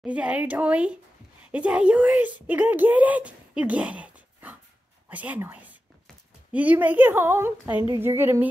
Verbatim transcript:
Is that your toy? Is that yours? You gonna get it? You get it. What's that noise? Did you make it home? I know you're gonna meet